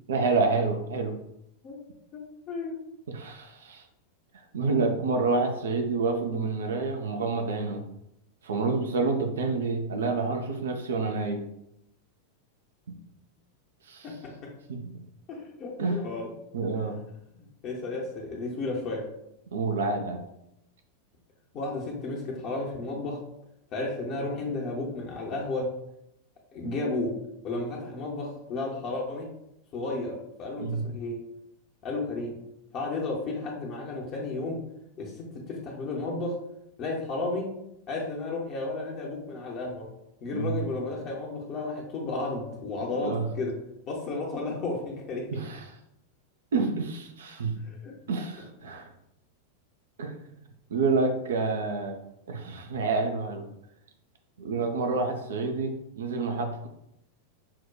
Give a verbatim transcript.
لا حلو حلو حلو. بيقول لك مرة واحد صعيدي واقف قدام المراية ومغمض عينه، فمراته بتسأله أنت بتعمل إيه؟ قال لها بحاول أشوف نفسي وأنا نايم. اه آه، لسه لسه دي طويلة شوية. قول عادي. واحدة ست مسكت حرامي في المطبخ، فعرفت إنها روح عند أبوك من على القهوة، جه أبوه ولما فتح المطبخ لقى الحرامي صغير، فقال له أنت اسمك إيه؟ قال له كريم، فقعد يضرب فيه لحد ما عجنه. تاني يوم الست بتفتح باب المطبخ لقيت حرامي، قالت لها روح يا ولا نادي أبوك من على القهوة. جه الراجل ولما دخل المطبخ لقى واحد طول بعرض وعضلات آه. كده، بص لمطعم لقى هو في كريم. بيقول لك آه، يعني بيقول لك مرة واحد صعيدي نزل محطة